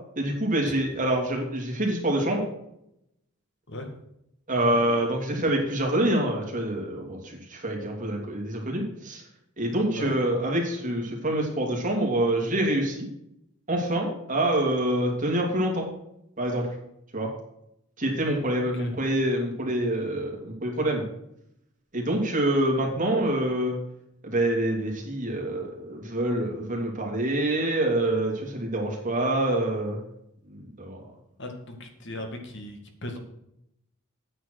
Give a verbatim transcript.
Et du coup, ben, j'ai alors j'ai j'ai fait du sport de chambre. Ouais. Euh, donc je l'ai fait avec plusieurs amis, hein, tu vois, euh, bon, tu, tu fais avec un peu d'inco- des inconnus. Et donc Ouais. euh, avec ce, ce fameux sport de chambre, euh, j'ai réussi enfin à euh, tenir plus longtemps, par exemple, tu vois, qui était mon problème, mon Ok. premier, mon premier, euh, mon premier problème. Et donc euh, maintenant, euh, ben, les, les filles euh, veulent veulent me parler, euh, tu vois, ça les dérange pas. euh, d'avoir- Ah, donc t'es un mec qui, qui pèse